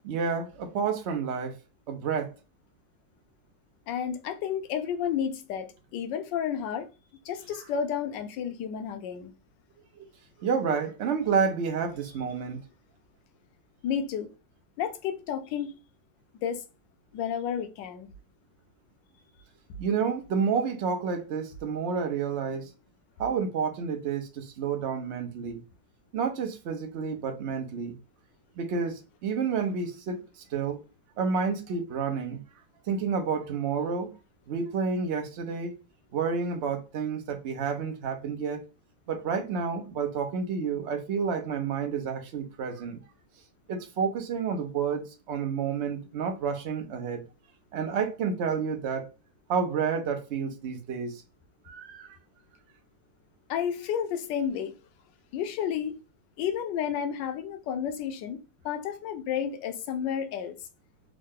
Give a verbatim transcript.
Yeah, a pause from life, a breath. And I think everyone needs that, even for an hour, just to slow down and feel human again. You're right, and I'm glad we have this moment. Me too. Let's keep talking this whenever we can. You know, the more we talk like this, the more I realize how important it is to slow down mentally. Not just physically, but mentally. Because even when we sit still, our minds keep running, thinking about tomorrow, replaying yesterday, worrying about things that we haven't happened yet. But right now, while talking to you, I feel like my mind is actually present. It's focusing on the words, on the moment, not rushing ahead. And I can tell you that how rare that feels these days. I feel the same way. Usually, even when I'm having a conversation, part of my brain is somewhere else.